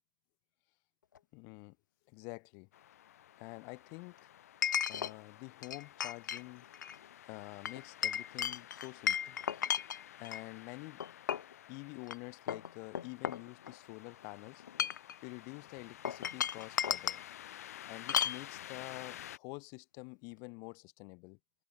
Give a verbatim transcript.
Mm, exactly. And I think uh, the home charging uh, makes everything so simple. And many E V owners like uh, even use the solar panels to reduce the electricity cost further, and which makes the whole system even more sustainable.